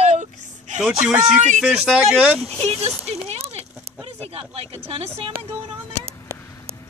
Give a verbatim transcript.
folks. Don't you wish you could fish that good? He just inhaled it. What has he got, like a ton of salmon going on there?